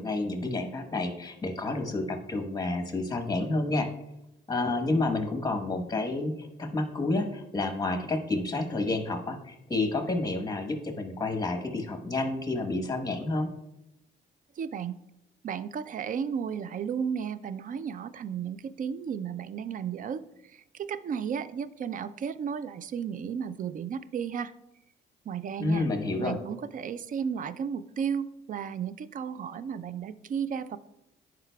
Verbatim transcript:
ngay những cái giải pháp này để có được sự tập trung và sự sao nhãng hơn nha. Ờ, nhưng mà mình cũng còn một cái thắc mắc cuối á, là ngoài cái cách kiểm soát thời gian học á, thì có cái mẹo nào giúp cho mình quay lại cái việc học nhanh khi mà bị sao nhãng không? Với bạn, bạn có thể ngồi lại luôn nè và nói nhỏ thành những cái tiếng gì mà bạn đang làm dở. Cái cách này á, giúp cho não kết nối lại suy nghĩ mà vừa bị ngắt đi ha. Ngoài ra Ừm, nha, mình hiểu bạn rồi. cũng có thể xem lại cái mục tiêu là những cái câu hỏi mà bạn đã ghi ra vào